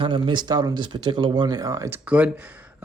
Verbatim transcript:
kind of missed out on this particular one. Uh, it's good.